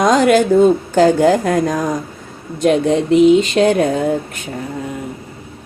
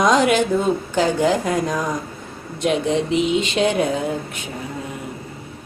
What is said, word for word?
दुःखगहना जगदीश रक्ष।